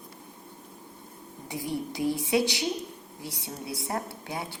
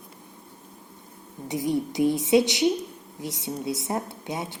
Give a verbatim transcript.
дві тисячі вісімдесят п'ять